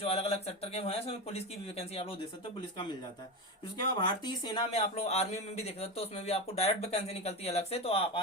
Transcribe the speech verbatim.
जो अलग अलग सेक्टर के हैं उसमें पुलिस की भी वैकेंसी आप लोग देख सकते हो, पुलिस का मिल जाता है। उसके बाद भारतीय सेना में आप लोग आर्मी में भी देख सकते हो, तो उसमें भी आपको डायरेक्ट वैकेंसी निकलती है अलग से, तो आप